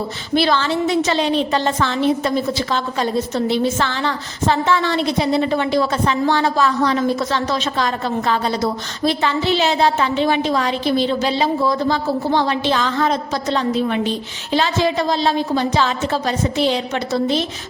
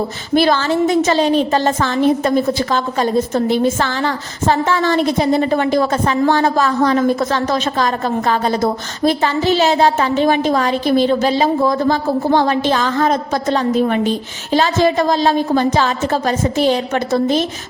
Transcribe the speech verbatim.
మీరు ఆనందించలేని ఇతరుల సాన్నిహిత్యం మీకు చికాకు కలిగిస్తుంది. మీ సాన సంతానానికి చెందినటువంటి ఒక సన్మానపు ఆహ్వానం మీకు సంతోషకారకం కాగలదు. మీ తండ్రి లేదా తండ్రి వంటి వారికి మీరు బెల్లం, గోధుమ, కుంకుమ వంటి ఆహార ఉత్పత్తులు అందివ్వండి. ఇలా చేయటం వల్ల మీకు మంచి ఆర్థిక పరిస్థితి ఏర్పడుతుంది.